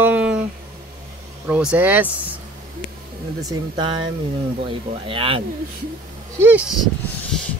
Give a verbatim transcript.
yung process at the same time yung buhay po. Ayan. Sheesh.